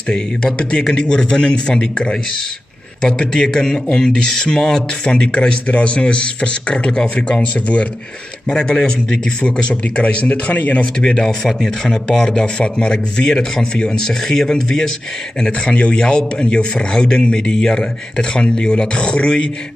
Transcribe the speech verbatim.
Wat beteken die oorwinning van die kruis? Wat beteken om die smaad van die kruis te dra? Dit is nou 'n verskriklike Afrikaanse woord, maar ek wil hê ons moet 'n bietjie fokus op die kruis. En dit gaan nie een of twee dae vat nie, dit gaan 'n paar dae vat, maar ek weet dit gaan vir jou insiggewend wees en dit gaan jou help in jou verhouding met die Here. Dit gaan jou laat groei